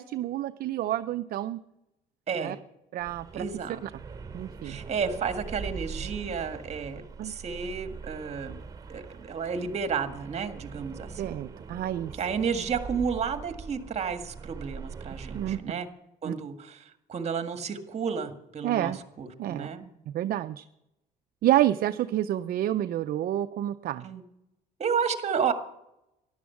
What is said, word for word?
estimula aquele órgão então, né, É, pra pra exato. funcionar, enfim. É, faz aquela energia, eh, ser, hã, eh, ela é liberada, né, digamos assim. Certo. Ah, Que a isso. energia acumulada é que traz os problemas pra gente, Uhum. né, quando quando ela não circula pelo É, nosso corpo, é, né. é verdade. E aí, você achou que resolveu, melhorou, como tá? Eu acho que ó